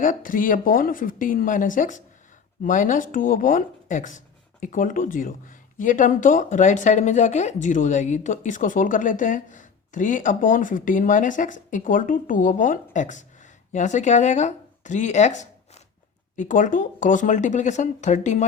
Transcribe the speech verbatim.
Three upon fifteen minus x minus two upon x equal to zero. ये term तो right side में जाके zero हो जाएगी, तो इसको सोल्व कर लेते हैं। Three upon fifteen minus x equal to two upon x. यहाँ से क्या आ जाएगा three x equal to cross multiplication thirty